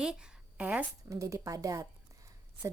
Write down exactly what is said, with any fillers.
es menjadi padat.